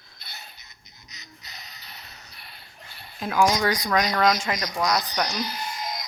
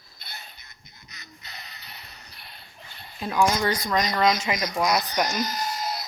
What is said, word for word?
And Oliver's running around trying to blast them.